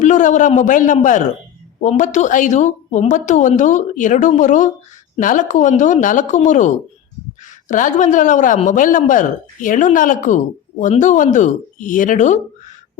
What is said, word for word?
ಬೆಂಗಳೂರವರ mobile number ಒಂಬತ್ತು ಐದು ಒಂಬತ್ತು ಒಂದು ಎರಡು ಮೂರು ನಾಲ್ಕು ಒಂದು ನಾಲ್ಕು ಮೂರು. ರಾಘವೇಂದ್ರನವರ ಮೊಬೈಲ್ ನಂಬರ್ ಏಳು ನಾಲ್ಕು ಒಂದು ಒಂದು ಎರಡು